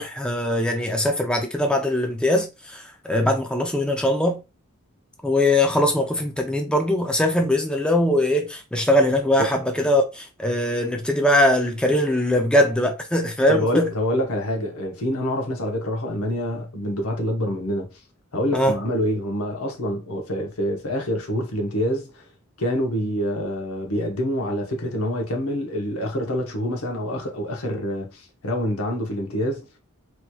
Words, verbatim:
آه، يعني اسافر بعد كده بعد الامتياز، آه، بعد ما اخلصه هنا ان شاء الله، وخلاص موقفي من التجنيد برضو اسافر باذن الله ونشتغل هناك بقى حبه كده. آه، نبتدي بقى الكارير اللي بجد بقى طب فاهم. اقول لك طب اقول لك على حاجه، في انا اعرف ناس على فكره راحوا المانيا من الدفعات اللي اكبر مننا. هقول لك هم اه. عملوا ايه. هم اصلا في, في, في اخر شهور في الامتياز كانوا بي آه، بيقدموا على فكره ان هو يكمل ال- اخر ثلاث شهور مثلا، او اخر او اخر آه، راوند عنده في الامتياز،